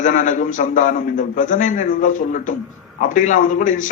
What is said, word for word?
ஜனனகம் சந்தானம் இந்த பிரச்சனை சொல்லட்டும் அப்படிலாம் வந்து கூட